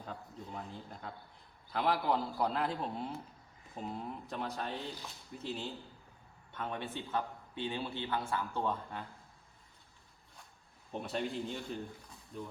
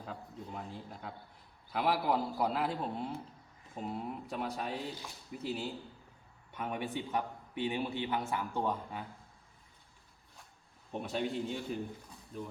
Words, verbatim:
นะครับอยู่ประมาณนี้นะครับถามว่าก่อนก่อนหน้าที่ผมผมจะมาใช้วิธีนี้พังไปเป็นสิบครับปีนึงบางทีพังสามตัวนะผมมาใช้วิธีนี้ก็คือดู